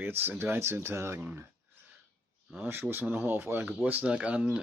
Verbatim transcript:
Jetzt in dreizehn Tagen. Na, stoßen wir nochmal auf euren Geburtstag an.